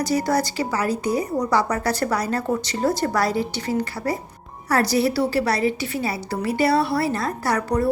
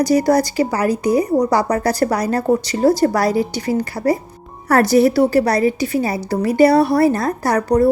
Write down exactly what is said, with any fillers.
যেহেতু আজকে বাড়িতে ওর পাপার কাছে বায়না করছিল যে বাইরের টিফিন খাবে, আর যেহেতু ওকে বাইরের টিফিন একদমই দেওয়া হয় না, তারপরেও